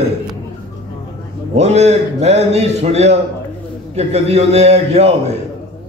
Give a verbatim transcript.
ਉਹਨੇ ਮੈਂ ਨਹੀਂ ਸੁਣਿਆ ਕਿ ਕਦੀ ਉਹਨੇ ਇਹ ਕਿਹਾ ਹੋਵੇ